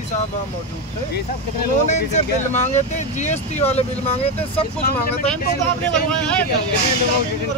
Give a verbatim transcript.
साहब वहाँ मौजूद थे, उन्होंने इनसे बिल मांगे थे, जीएसटी वाले बिल मांगे थे, सब कुछ मांगा था।